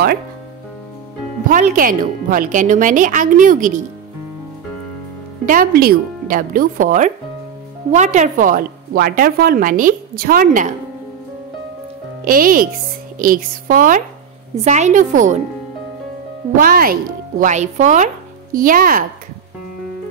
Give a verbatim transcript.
और volcano, volcano माने आग्नेयगिरी। W, W for waterfall, waterfall माने झरना। X, X for xylophone। Y, Y for yak।